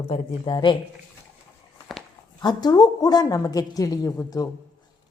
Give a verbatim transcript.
ಬರೆದಿದ್ದಾರೆ. ಅದೂ ಕೂಡ ನಮಗೆ ತಿಳಿಯುವುದು